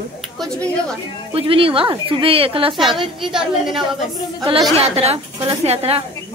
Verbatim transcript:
कुछ भी नहीं हुआ, कुछ भी नहीं हुआ। सुबह कलश यात्रा, कलश यात्रा, कलश यात्रा